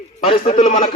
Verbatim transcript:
పరిస్థితులు మనకు